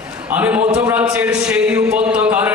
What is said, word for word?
আমি মধ্যপ্রাচ্যের সেই উপত্যকার